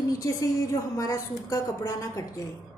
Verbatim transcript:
नीचे से ये जो हमारा सूट का कपड़ा ना कट जाए।